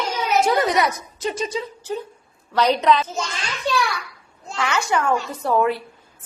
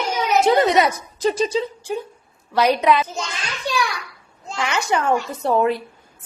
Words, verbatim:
చూడు విరాజ్, చూడు చూడు చూడు చూడు వైట్ ర్యాట్. ఆశ, ఓకే సారీ.